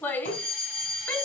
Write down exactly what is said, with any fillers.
Play